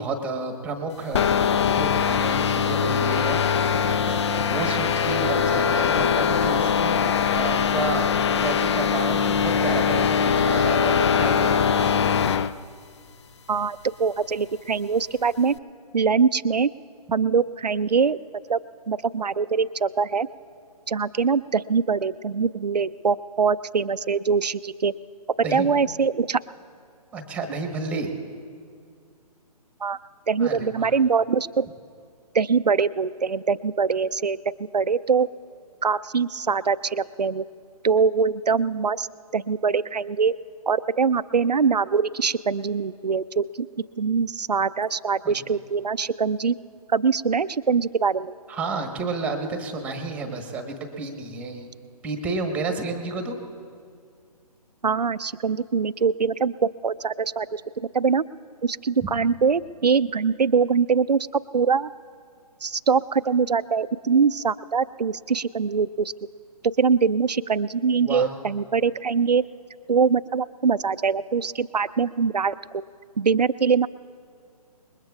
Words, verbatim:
बहुत प्रमुख हाँ, तो पोहा जलेबी खाएंगे। उसके बाद में लंच में हम लोग खाएंगे, मतलब मतलब हमारे उधर एक जगह है जहाँ के ना दही बड़े दही भल्ले बहुत फेमस है जोशी जी के। और पता है वो ऐसे उछा अच्छा दही भल्ले हाँ दही बड़े हमारे इंदौर में उसको दही बड़े बोलते हैं। दही बड़े ऐसे दही बड़े तो काफी ज्यादा अच्छे लगते हैं वो। तो वो एकदम मस्त दही बड़े खाएंगे। और पता है वहाँ पे ना नागौरी की शिकंजी मिलती है जो कि इतनी ज्यादा स्वादिष्ट होती है ना। शिकंजी कभी सुना है शिकंजी के बारे में? हाँ, केवल अभी तक सुना ही है, बस अभी तक पी नहीं है। पीते ही होंगे ना शिकंजी को तो। हाँ, शिकंजी पीने की होती है, मतलब बहुत ज्यादा स्वादिष्ट होती है। मतलब है ना उसकी दुकान पे एक घंटे दो घंटे में तो उसका पूरा स्टॉक खत्म हो जाता है। इतनी ज्यादा टेस्टी शिकंजी होती है उसकी। तो फिर हम दिन में शिकंजी लेंगे, दही बड़े खाएंगे, तो मतलब आपको मजा आ जाएगा। तो उसके बाद में हम रात को डिनर के लिए